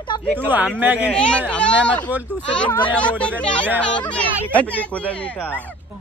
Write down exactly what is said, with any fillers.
तू अम्मे की अम्मे मत बोल, तू सिर्फ मैं बोल रहा है खुदा मीठा।